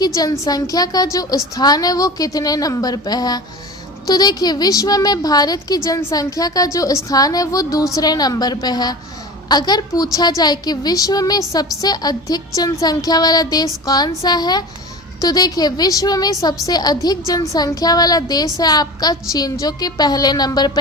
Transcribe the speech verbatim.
की जनसंख्या का जो स्थान है वो कितने नंबर पे है। तो देखिए विश्व में भारत की जनसंख्या का जो स्थान है वो दूसरे नंबर पे है। अगर पूछा जाए कि विश्व में सबसे अधिक जनसंख्या वाला देश कौन सा है, तो देखिए विश्व में सबसे अधिक जनसंख्या वाला देश है आपका चीन, जो कि पहले नंबर पे